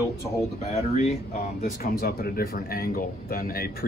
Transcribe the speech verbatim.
built to hold the battery. Um, this comes up at a different angle than a pre